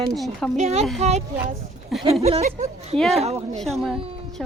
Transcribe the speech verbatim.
Menschen. Ja, Kai Plus. Plus. Ja, auch nicht. Schau mal.